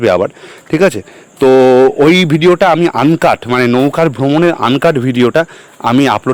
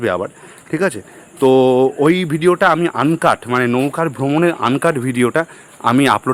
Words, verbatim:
আবার, ঠিক আছে। তো ওই ভিডিওটা আমি আনকাট, মানে নৌকার ভ্রমণের আনকাট ভিডিওটা আমি আপলোড